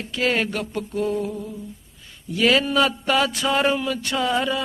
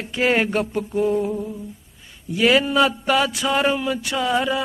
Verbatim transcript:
के गप को ये नाता छारम छारा